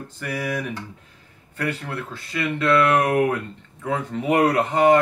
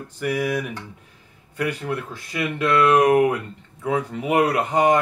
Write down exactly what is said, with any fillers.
in and finishing with a crescendo and going from low to high.